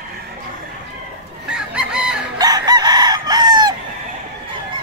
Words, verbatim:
(no speech)